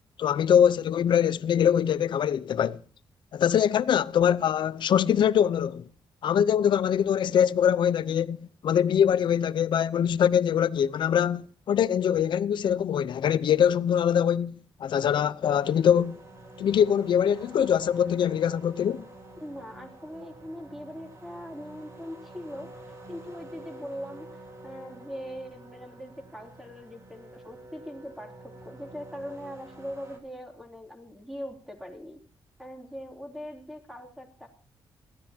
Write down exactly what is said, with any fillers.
তো আমি তো সেরকমই প্রায় রেস্টুরেন্টে গেলে ওই টাইপের খাবারই দেখতে পাই। আর তাছাড়া এখানে না তোমার আহ সংস্কৃতিটা একটু অন্যরকম। আমাদের যেমন দেখো, আমাদের কিন্তু অনেক স্টেজ প্রোগ্রাম হয়ে থাকে, আমাদের বিয়ে বাড়ি হয়ে থাকে, বা এমন কিছু থাকে যেগুলো কি মানে আমরা ওটা এনজয় করি। এখানে কিন্তু সেরকম হয় না, এখানে বিয়েটাও সম্পূর্ণ আলাদা হয়। আর তাছাড়া আহ, তুমি তো তুমি কি কোনো বিয়ে বাড়ি অ্যাটেন্ড করেছো আসার পর থেকে, আমেরিকা আসার পর থেকে? না, আসলে এখানে বিয়েবাড়ির একটা নিমন্ত্রণ ছিল, কিন্তু ওই যে যে বললাম আহ, যে মানে আমাদের যে কালচারাল ডিফারেন্স, সংস্কৃতির যে পার্থক্য, যেটার কারণে আর আসলে ওভাবে যে মানে আমি গিয়ে উঠতে পারিনি। আহ, যে ওদের যে কালচারটা